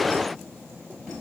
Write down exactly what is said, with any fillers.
(no speech)